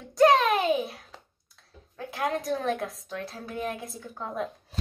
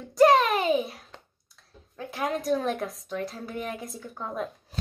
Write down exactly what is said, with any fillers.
Today, we're kind of doing like a story time video, I guess you could call it.